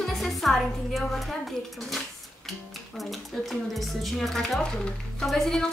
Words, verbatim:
necessário, entendeu? Eu vou até abrir aqui pra vocês. Olha. Eu tenho desse, eu tinha a cartela toda. Talvez ele não